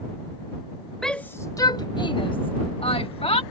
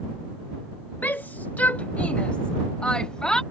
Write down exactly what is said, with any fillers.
Mister Penis, I found